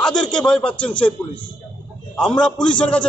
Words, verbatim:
তাদেরকে ভয় পাচ্ছেন সেই পুলিশ। আমরা পুলিশের কাছে